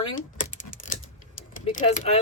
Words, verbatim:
because I